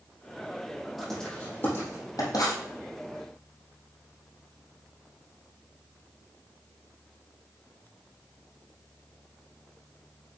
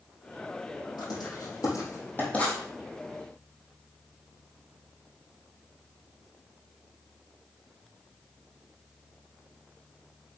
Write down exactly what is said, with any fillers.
(no speech)